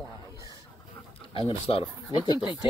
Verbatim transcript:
I'm going to start a look at the